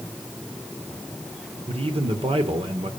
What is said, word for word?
But even the Bible and what